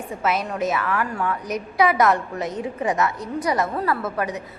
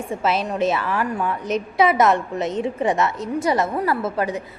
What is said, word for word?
பையனுடைய ஆன்மா லெட்டா டால்குள்ளே இருக்கிறதா இன்றளவும் நம்பப்படுது.